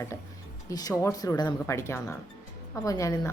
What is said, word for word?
ഈ ഷോർട്സിലൂടെ നമുക്ക് പഠിക്കാവുന്നതാണ്. അപ്പോൾ ഞാനിന്ന്